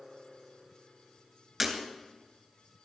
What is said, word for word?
(no speech)